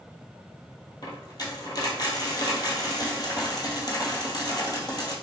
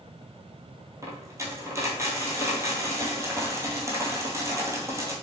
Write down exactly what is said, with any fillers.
(no speech)